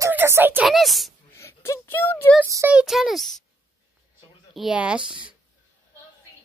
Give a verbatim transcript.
you just say tennis? Did you just say tennis? Yes.